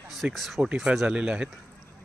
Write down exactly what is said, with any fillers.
Six forty five झालेले आहेत.